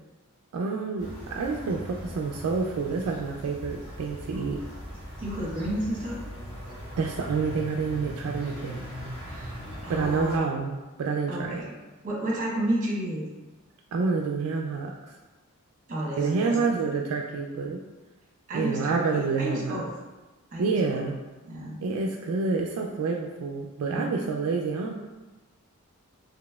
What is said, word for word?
Um, I just been focused on soul food. That's like my favorite thing to eat. You cook greens and stuff? That's the only thing I didn't even try to make it. But I know how, but I didn't try. Okay. What what type of meat you use? I want to do ham hocks. Oh, that's and ham hocks with the turkey, but I you know, I'd rather do the ham hocks. Yeah. yeah, it's good. It's so flavorful, but I'd be so lazy, huh?